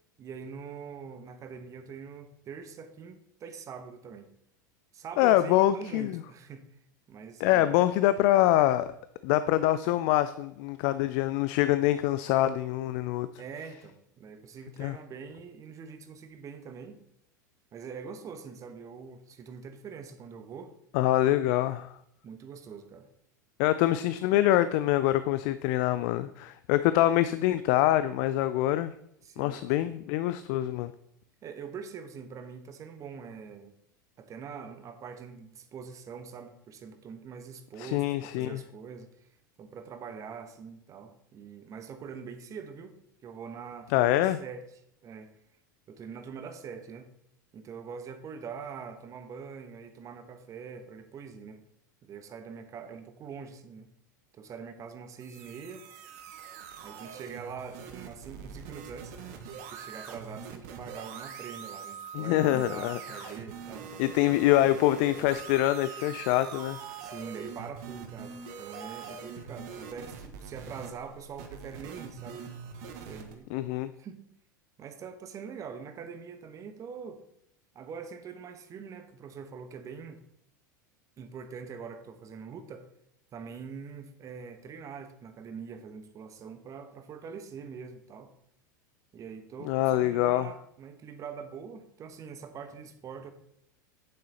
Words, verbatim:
E aí no, na academia eu tô indo terça, quinta e sábado também. Sábado É, assim não bom tô muito, que. mas É, é, bom que dá pra. Dá pra dar o seu máximo em cada dia. Não chega nem cansado em um, nem no outro. é então, né, eu consigo treinar É. bem e no jiu-jitsu eu consigo ir bem também. Mas é, é gostoso, assim, sabe? Eu sinto muita diferença quando eu vou. Ah, legal. Muito gostoso, cara. Eu tô me sentindo melhor também agora eu comecei a treinar, mano. É que eu tava meio sedentário, mas agora. Nossa, Sim. bem, bem gostoso, mano. É, eu percebo, assim, pra mim tá sendo bom. É, até na a parte de disposição, sabe? Percebo que tô muito mais disposto Sim, pra fazer as sim. coisas. Então, pra trabalhar, assim, e tal. E, mas tô acordando bem cedo, viu? Que eu vou na Ah, turma das é? sete. É, eu tô indo na turma das sete, né? Então eu gosto de acordar, tomar banho, aí tomar meu café pra depois ir, né? Daí eu saio da minha casa, é um pouco longe, assim, né? Então eu saio da minha casa umas seis e meia. Aí tem que chegar lá, tipo, umas cinco, uns cinco minutos antes. Porque se chegar atrasado, tem que pagar lá na frente lá, né? Vai voltar, fazer e tal. E, tem, e aí o povo tem que ficar esperando, aí fica chato, né? Sim, daí para tudo, cara. Então é, é complicado. Até tipo, se atrasar, o pessoal prefere nem ir, sabe? Daí- Uhum. Mas tá, tá sendo legal. E na academia também eu tô. Agora sim eu tô indo mais firme, né? Porque o professor falou que é bem importante agora que eu tô fazendo luta. Também é, treinar tipo, na academia, fazendo musculação pra, pra fortalecer mesmo e tal. E aí tô Ah, conseguindo dar legal. uma, uma equilibrada boa. Então, assim, essa parte de esporte